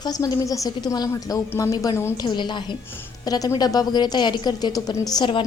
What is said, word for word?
ब्रेकफास्टमध्ये मी जसं की तुम्हाला म्हटलं उपमा मी बनवून ठेवलेला आहे. तर आता मी डबा वगैरे तयारी करते, तोपर्यंत सर्वांना